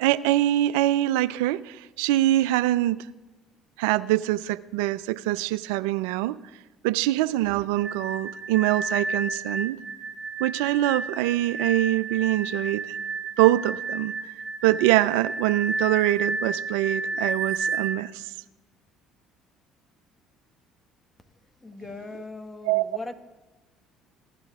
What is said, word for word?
I, I I like her. She hadn't had the success, the success she's having now, but she has an album called Emails I Can Send, which I love. I, I really enjoyed both of them. But yeah, uh, when Tolerated was played, I was a mess. Girl, what a